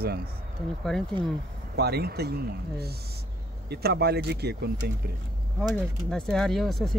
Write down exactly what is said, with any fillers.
anos? Tenho quarenta e um. quarenta e um anos. É. E trabalha de quê quando tem emprego? Olha, na serraria eu sou